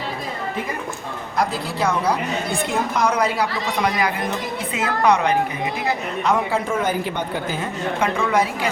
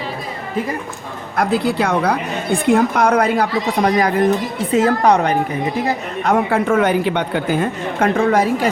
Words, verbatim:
ठीक है। अब देखिए क्या होगा, इसकी हम पावर वायरिंग आप लोग को समझ में आ गई होगी, इसे हम पावर वायरिंग कहेंगे। ठीक है, अब हम कंट्रोल वायरिंग की बात करते हैं। कंट्रोल वायरिंग कैसे